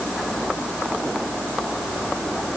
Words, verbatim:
(no speech)